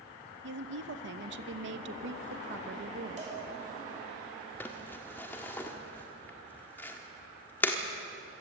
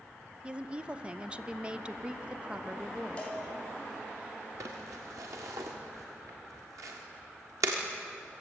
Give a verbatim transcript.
He is an evil thing and should be made to reap the proper reward.